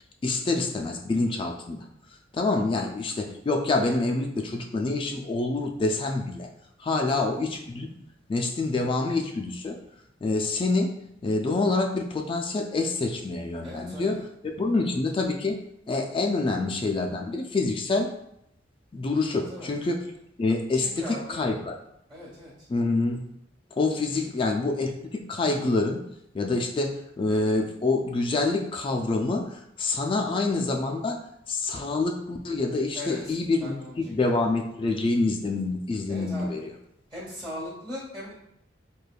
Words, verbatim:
İster istemez bilinçaltında. Tamam mı? Yani işte yok ya benim evlilikle çocukla ne işim olur desem bile hala o içgüdü, neslin devamı içgüdüsü e, seni e, doğal olarak bir potansiyel eş seçmeye Evet yönlendiriyor. hocam. Ve bunun için de tabii ki e, en önemli şeylerden biri fiziksel duruşu. Evet. Çünkü e, Çünkü estetik abi, kaygılar, evet evet. hmm, o fizik yani bu estetik kaygıların ya da işte e, o güzellik kavramı sana aynı zamanda sağlıklı ya da işte Evet. iyi bir Ben de onu ilişki diyecektim. devam ettireceğin izlenim, Evet izlenimini abi. veriyor. Hem sağlıklı hem